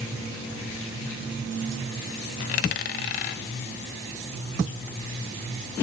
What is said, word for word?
(no speech)